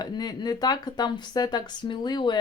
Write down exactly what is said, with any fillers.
Не, не так там все так сміливо,